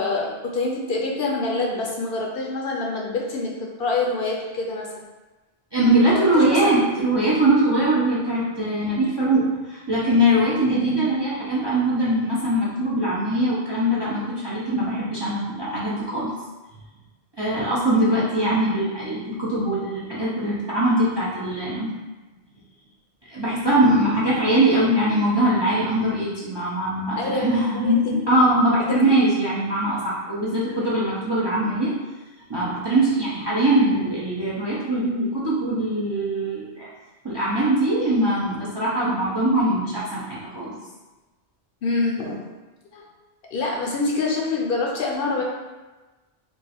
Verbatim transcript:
كنت انت بتقري كده مجلات بس ما جربتيش مثلا لما كبرتي انك تقراي روايات وكده مثلا؟ مجلات وروايات روايات وانا صغيره اللي هي بتاعت نبيل فاروق، لكن الروايات الجديده اللي هي حاجات بقى المودرن مثلا مكتوبه بالعاميه والكلام ده لا ما اكذبش عليكي ما بحبش انا الحاجات دي خالص. آه، اصلا دلوقتي يعني ال- الكتب والحاجات اللي بتتعمل دي بتاعت ال- بحسها م- حاجات عيالي قوي يعني موجهه للعيال اندر ايج ما ما ما ايوه اه ما بحترمهاش يعني بمعنى اصح، وبالذات الكتب المكتوبه بالعاميه ما بحترمش يعني حاليا ال- الروايات والكتب وال- والاعمال دي ما الصراحه معظمها مش احسن حاجه خالص. امم لا بس انت كده شكلك جربتي انواع روايات